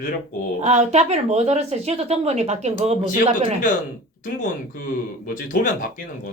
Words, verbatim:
부드럽고. 아 답변을 못 들었어요. 지역도 등본이 바뀐 그거 무슨 지역도 답변을? 등변 등본 그 뭐지 도면 바뀌는 거.